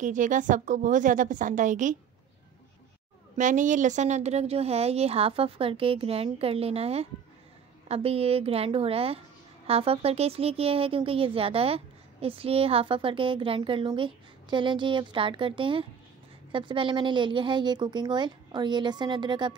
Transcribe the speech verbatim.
कीजिएगा, सबको बहुत ज़्यादा पसंद आएगी। मैंने ये लहसुन अदरक जो है ये हाफ़ हाफ़ करके ग्राइंड कर लेना है। अभी ये ग्राइंड हो रहा है। हाफ़ हाफ़ करके इसलिए किया है क्योंकि ये ज़्यादा है, इसलिए हाफ़ हाफ़ करके ग्राइंड कर लूँगी। चलें जी अब स्टार्ट करते हैं। सबसे पहले मैंने ले लिया है ये कुकिंग ऑयल और ये लहसुन अदरक का